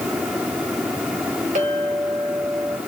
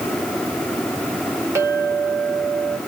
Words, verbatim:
(no speech)